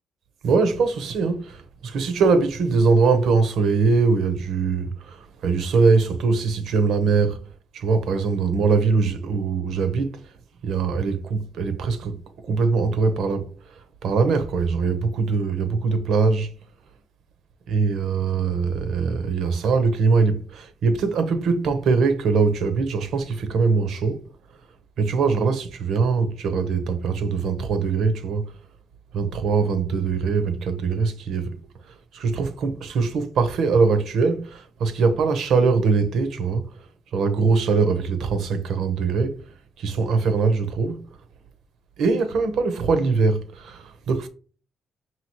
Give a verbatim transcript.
Ouais, je pense aussi, hein. Parce que si tu as l'habitude des endroits un peu ensoleillés, où il y a du, il y a du soleil, surtout aussi si tu aimes la mer, tu vois, par exemple, dans moi, la ville où j'- où j'habite, il y a, elle est, coup- elle est presque complètement entourée par la, par la mer, quoi. Et genre, il y a beaucoup de, il y a beaucoup de plages, et euh, il y a ça. Le climat, il est, il est peut-être un peu plus tempéré que là où tu habites. Genre, je pense qu'il fait quand même moins chaud. Mais tu vois, genre là, si tu viens, tu auras des températures de vingt-trois degrés, tu vois. vingt-trois, vingt-deux degrés, vingt-quatre degrés, ce qui est, ce que je trouve, com- ce que je trouve parfait à l'heure actuelle, parce qu'il n'y a pas la chaleur de l'été, tu vois, genre la grosse chaleur avec les trente-cinq quarante degrés, qui sont infernales, je trouve, et il n'y a quand même pas le froid de l'hiver. Donc